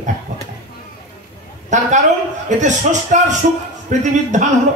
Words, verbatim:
এক কথা। তার কারণ এতে স্রষ্টার সুখ পৃথিবীর ধান হলো।